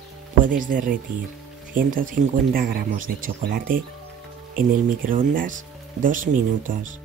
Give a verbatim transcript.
Puedes derretir ciento cincuenta gramos de chocolate en el microondas dos minutos.